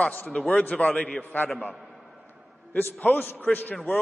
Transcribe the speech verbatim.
trust in the words of Our Lady of Fatima. This post-Christian world